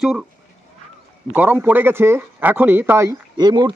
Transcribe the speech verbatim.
প্রচুর গরম পড়ে গেছে এখনই, তাই এই মুহূর্তে